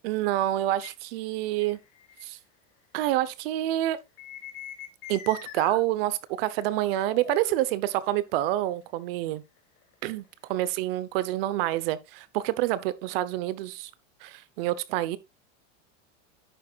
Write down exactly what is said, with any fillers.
Não, eu acho que. Ah, eu acho que em Portugal o nosso o café da manhã é bem parecido assim. O pessoal come pão, come, come assim coisas normais, é. Porque, por exemplo, nos Estados Unidos, em outros países.